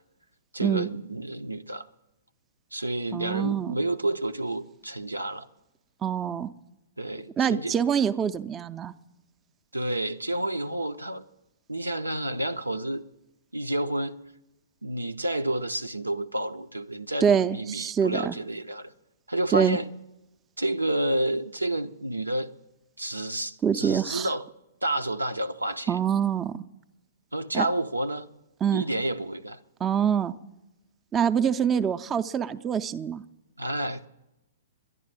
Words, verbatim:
这个嗯。女女的，所以两人没哦。有多久就成家了。哦，对，那成结婚以后怎么样呢？对，结婚以后，他你想看看，两口子一结婚，你再多的事情都会暴露，对不对？你再多的对，秘密不了是的。解的也了解。他就发对。现这个这个女的只是估计只知道大手大脚的花钱。哦。然后家务活呢，一点也不会干。哦，那不就是那种好吃懒做型吗？哎。